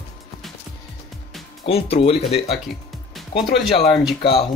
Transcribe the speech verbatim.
Controle, cadê? Aqui. Controle de alarme de carro